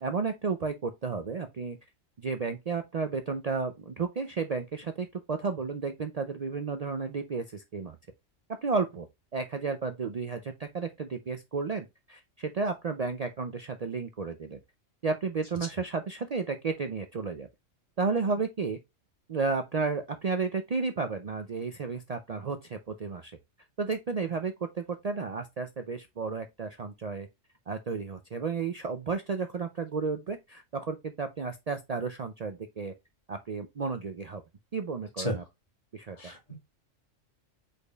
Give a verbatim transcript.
এমন একটা উপায় করতে হবে, আপনি যে ব্যাংকে আপনার বেতনটা ঢোকে, সেই ব্যাংকের সাথে একটু কথা বলুন। দেখবেন তাদের বিভিন্ন ধরনের ডিপিএস স্কিম আছে। আপনি অল্প এক হাজার বা দু দুই হাজার টাকার একটা ডিপিএস করলেন। সেটা আপনার ব্যাংক অ্যাকাউন্টের সাথে লিংক করে দিলেন। যে আপনি আচ্ছা, বেতন আচ্ছা। আসার সাথে, সাথে এটা কেটে নিয়ে চলে যাবে। তাহলে হবে কি? আ আপনার আপনি আর এটা টেরই পাবেন না যে এই সেভিংসটা আপনার হচ্ছে প্রতি মাসে। তো দেখবেন এইভাবে করতে, করতে না আস্তে, আস্তে বেশ বড় একটা সঞ্চয় আ তৈরি হচ্ছে এবং এই স অভ্যাসটা যখন আপনার গড়ে উঠবে, তখন কিন্তু আপনি আস্তে, আস্তে আরো সঞ্চয়ের দিকে আপনি মনোযোগী হবেন। কি মনে আচ্ছা। করেন আপ বিষয়টা?